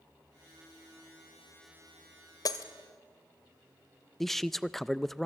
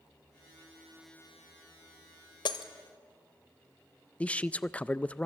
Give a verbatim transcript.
These sheets were covered with